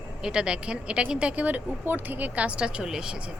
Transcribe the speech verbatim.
এটা দেখেন, এটা কিন্তু একেবারে উপর থেকে কাজটা চলে এসেছে।